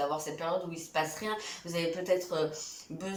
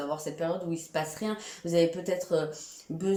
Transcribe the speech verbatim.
avoir cette période où il se passe rien. Vous avez peut-être besoin